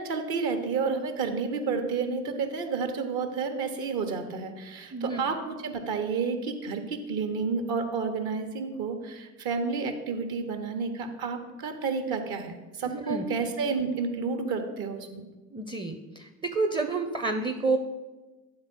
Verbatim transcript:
चलती रहती है और हमें करनी भी पड़ती है, नहीं तो कहते हैं घर जो बहुत है मेसी हो जाता है। तो हुँ। आप मुझे बताइए कि घर की क्लीनिंग और ऑर्गेनाइजिंग को फैमिली एक्टिविटी बनाने का आपका तरीका क्या है? सबको हुँ, कैसे इन इंक्लूड करते हो उसमें? जी। देखो जब हम फैमिली को